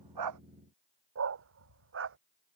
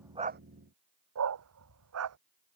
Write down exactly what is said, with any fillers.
(no speech)